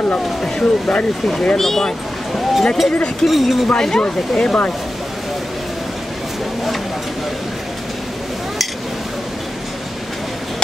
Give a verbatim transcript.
يلا شو بعد نتيجة. يلا باي. لا تقدر تحكي من موبايل جوزك. ايه باي.